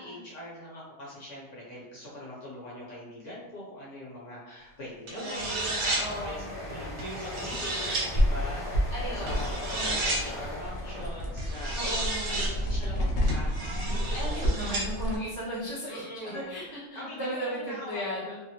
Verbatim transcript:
H R lang ako kasi siyempre kahit gusto ko naman tulungan yung kaibigan ko kung ano yung mga puwedeng gawin. Tapos yung mag-meeting naman yung iba, ayun, H R functions na hindi siya lang magtaas. Ayun naman kung mag-isa lang siya sa H R. Mm, ang Ang iba naman dami-daming empleyado.